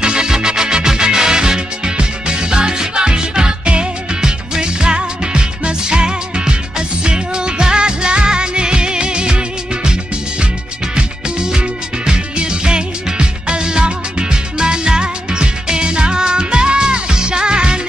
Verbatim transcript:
(no speech)